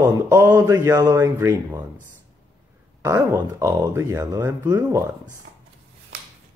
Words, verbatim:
I want all the yellow and green ones. I want all the yellow and blue ones.